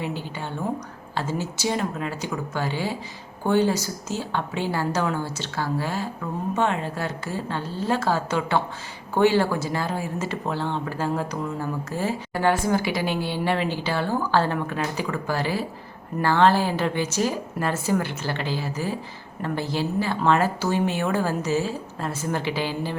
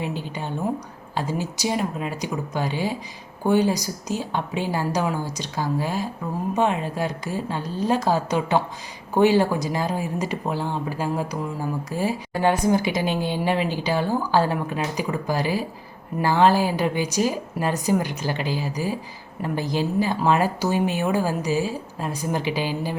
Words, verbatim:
வேண்டிக்கிட்டாலும் அது நிச்சயம் நமக்கு நடத்தி கொடுப்பாரு. கோயிலை சுற்றி அப்படியே நந்தவனம் வச்சுருக்காங்க, ரொம்ப அழகாக இருக்குது, நல்ல காத்தோட்டம். கோயிலில் கொஞ்சம் நேரம் இருந்துட்டு போகலாம் அப்படி தாங்க தோணும் நமக்கு. நரசிம்மர்கிட்ட நீங்கள் என்ன வேண்டிக்கிட்டாலும் அதை நமக்கு நடத்தி கொடுப்பாரு. நாளை என்ற பேச்சு நரசிம்மரத்தில் கிடையாது. நம்ம என்ன மன தூய்மையோடு வந்து நரசிம்மர்கிட்ட என்ன